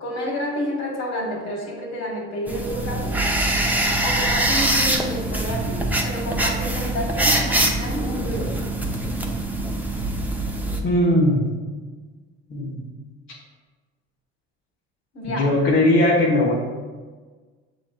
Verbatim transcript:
Comer gratis en restaurantes, pero siempre te dan el pedido de tu casa. Hmm. Yo creería que no.